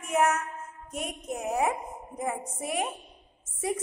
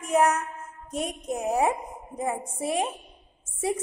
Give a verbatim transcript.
किया, के cat red से सिक्स